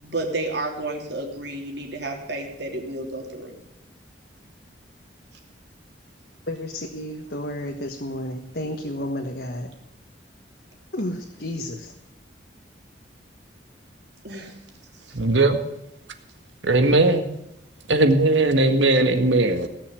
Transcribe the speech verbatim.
but they are going to agree. You need to have faith that it will go through. We received the word this morning. Thank you, woman of God. Ooh, Jesus. Good. Amen. Amen. Amen. Amen.